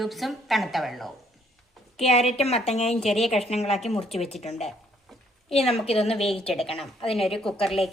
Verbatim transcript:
ക്യൂബ്സും തണുത്ത വെള്ളവും. ക്യാരറ്റും മത്തങ്ങയും ചെറിയ കഷ്ണങ്ങളാക്കി മുറിച്ച് വെച്ചിട്ടുണ്ട്. ഇനി നമുക്കിതൊന്ന് വേവിച്ചെടുക്കണം. അതിനൊരു കുക്കറിലേക്ക്